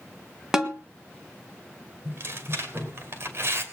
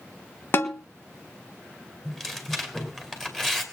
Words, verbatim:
(no speech)